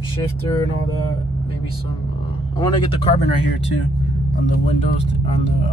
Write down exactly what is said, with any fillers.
shifter and all that. Maybe some, uh, I want to get the carbon right here too on the windows, on the